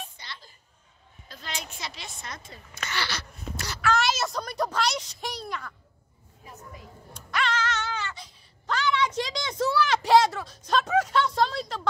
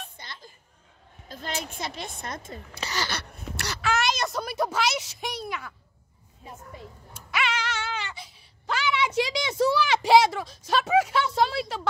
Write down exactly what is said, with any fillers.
Eu falei que você é pesado. Ai, eu sou muito baixinha. Respeita. Ah, para de me zoar, Pedro. Só porque eu sou muito baixinha.